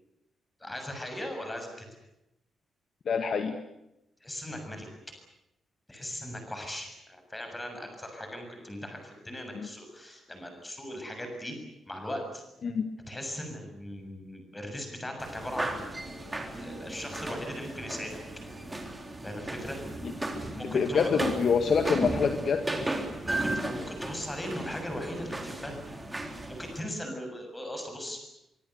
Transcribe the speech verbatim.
عايز الحقيقة ولا عايز الكذب؟ لا، الحقيقة. تحس انك ملك، تحس انك وحش. فعلا فعلا اكتر حاجة ممكن تمدحك في الدنيا انك تسوق. لما تسوق الحاجات دي مع الوقت مم. هتحس ان ال- الريس بتاعتك عبارة عن الشخص الوحيد اللي ممكن يسعدك. فاهم الفكرة؟ ممكن تروح، بجد بيوصلك للمرحلة دي بجد. ممكن ممكن تبص عليه انه الحاجة الوحيدة اللي بتحبها. ممكن تنسى ال- اصلا بص،